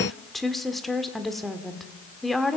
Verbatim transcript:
two sisters and a servant. The artist